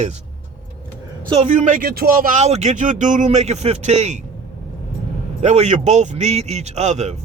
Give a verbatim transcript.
is. So if you make it twelve hours, get you a dude who make it fifteen. That way you both need each other.